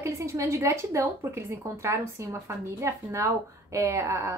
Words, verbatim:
aquele sentimento de gratidão, porque eles encontraram sim uma família, afinal é, a,